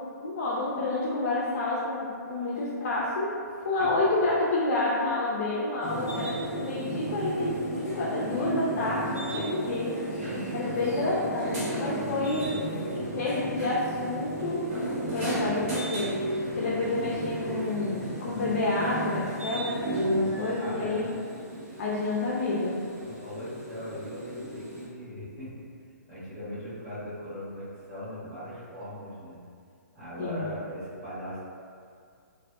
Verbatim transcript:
um módulo grande com várias salas, com, com muito espaço, com a oito gatos pingados na aula dele, uma aula que era meio dia e quarenta e cinco, era duas da tarde, porque era bem interessante. Mas foi em termos de assunto, bem legal de ver. E depois eu mexi com, com B B A, no Excel, algumas coisas, e aí adianta a vida. Antigamente eu ficava decorando no Excel, né, várias fórmulas, né? Agora esse palhaço